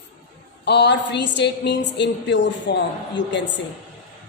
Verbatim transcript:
or free state means in pure form, you can say.